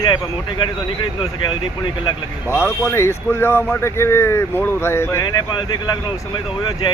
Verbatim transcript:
પણ મોટી ગાડી તો નીકળી જ ન શકે, અડધી પોણી કલાક લાગી. બાળકોને સ્કૂલ જવા માટે કેવી મોડું થાય? એને પણ અડધી કલાકનો સમય તો હોય જ જાય.